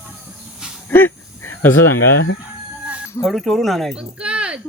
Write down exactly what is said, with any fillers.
असं सांगा खडू चोरून आणायचो